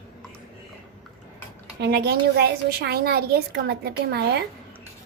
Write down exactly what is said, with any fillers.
and again you guys वो shine आ रही है, इसका मतलब कि हमारा